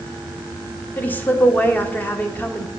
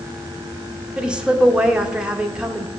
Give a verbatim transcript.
Did he slip away after having come and